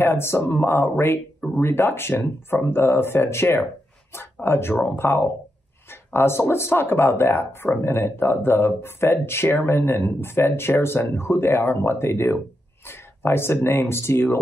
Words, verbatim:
had some uh, rate reduction from the Fed chair, uh, Jerome Powell. Uh, so let's talk about that for a minute, uh, the Fed chairman and Fed chairs and who they are and what they do. If I said names to you,